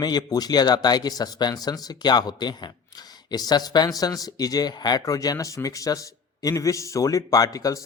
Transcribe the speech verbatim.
में ये पूछ लिया जाता है कि सस्पेंशंस क्या होते हैं। ए suspensions is a heterogeneous mixtures in which solid particles